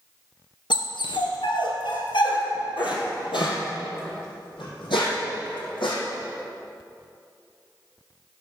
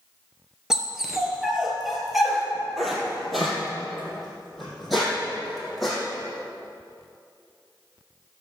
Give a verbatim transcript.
(no speech)